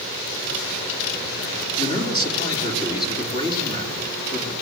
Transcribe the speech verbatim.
Minerva supplied Hercules with a brazen raft, with